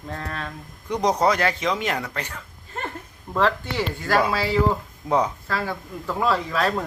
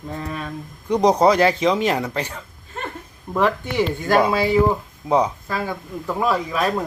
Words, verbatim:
แม่นคือบ่ขอยาเขียวเมียนั่นไปเบิดตี้สิสั่งใหม่อยู่บ่สั่งกับต้องรออีกหลายมื้อ